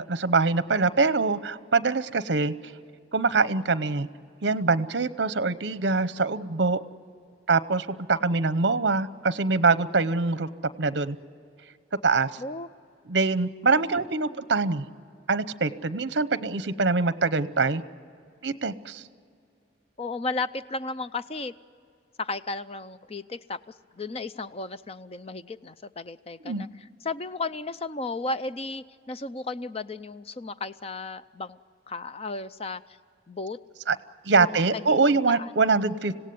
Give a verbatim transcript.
nasa bahay na pala. Pero madalas kasi kumakain kami, 'yan Banchetto sa Ortigas, sa Ugbo, tapos pupunta kami ng MOA kasi may bagong tayong rooftop na dun sa taas. Oh, Then marami kaming pinupuntahan, eh, unexpected. Minsan 'pag naisipan naming mag-Tagaytay, Pitex. oo, malapit lang naman kasi sakay ka lang ng P T E X tapos dun na isang oras lang din mahigit nasa Tagaytay ka na. Hmm. Sabi mo kanina sa MOA, eh, di nasubukan niyo ba dun yung sumakay sa bangka or sa boat? Sa Yung yate? Oo, yung one nag-iikot? one hundred fif